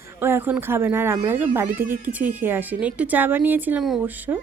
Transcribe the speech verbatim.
ও এখন খাবে না, আর আমরা তো বাড়ি থেকে কিছুই খেয়ে আসিনি, একটু চা বানিয়েছিলাম অবশ্য।